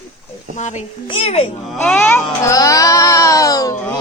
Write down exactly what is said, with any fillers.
Mari. Earring. Wow.